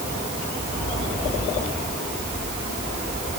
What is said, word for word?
(no speech)